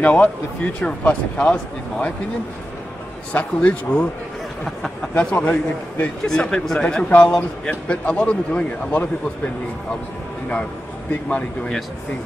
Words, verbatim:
You know what? The future of classic cars, in my opinion, sacrilege. That's what the, the, the, the, the petrol car lovers. Yep. But a lot of them are doing it. A lot of people are spending, um, you know, big money doing yes. things